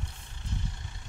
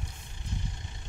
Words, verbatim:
(no speech)